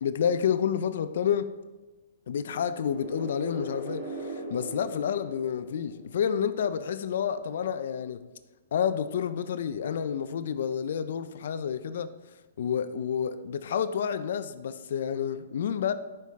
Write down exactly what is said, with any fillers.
بتلاقي كده كل فترة تانية بيتحاكم وبيتقبض عليهم ومش عارف ايه. بس لا، في الاغلب بيبقى مفيش. الفكره ان انت بتحس اللي هو طب انا يعني انا الدكتور البيطري، انا المفروض يبقى ليا دور في حاجه زي كده، و- وبتحاول توعي الناس، بس يعني مين بقى